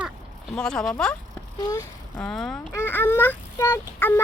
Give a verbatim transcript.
엄마가 잡아봐? 응. 아. 아, 엄마, 저기, 엄마.